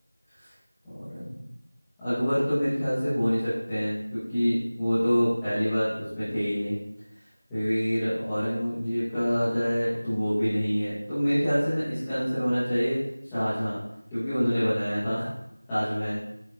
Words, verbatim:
और अकबर तो मेरे ख्याल से हो नहीं सकते हैं, क्योंकि वो तो पहली बात उसमें थे ही नहीं। फिर औरंगजेब का आ जाए तो वो भी नहीं है, तो मेरे ख्याल से ना इसका आंसर होना चाहिए शाहजहां, क्योंकि उन्होंने बनाया था ताजमहल।